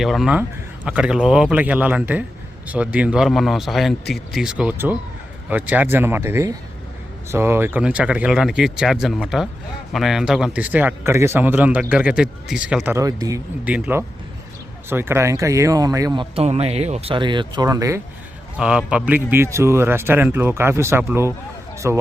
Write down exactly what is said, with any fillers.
ఎవరన్నా అక్కడికి లోపలికి వెళ్ళాలంటే సో దీని ద్వారా మనం సహాయం తీ తీసుకోవచ్చు ఛార్జ్ అనమాట ఇది. సో ఇక్కడ నుంచి అక్కడికి వెళ్ళడానికి ఛార్జ్ అనమాట. మనం ఎంతో కొంత ఇస్తే అక్కడికి సముద్రం దగ్గరికి అయితే తీసుకెళ్తారు దీ దీంట్లో. సో ఇక్కడ ఇంకా ఏమేమి ఉన్నాయో మొత్తం ఉన్నాయి, ఒకసారి చూడండి. పబ్లిక్ బీచ్, రెస్టారెంట్లు, కాఫీ షాపులు,